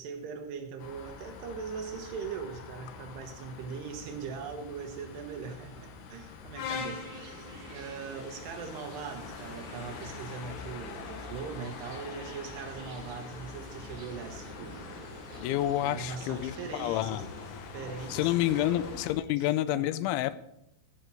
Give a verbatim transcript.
Eu quero ver, então vou até talvez eu assistir ele hoje, cara. Ficar com mais tempo ali, sem diálogo, vai ser até melhor. Na minha cabeça. Uh, os caras malvados, cara, eu tava pesquisando aqui o Flow, né, e tal, e achei os caras malvados, não sei se você chegou a olhar assim. Eu acho que eu ouvi falar. Se eu não me engano, se eu não me engano é da mesma época.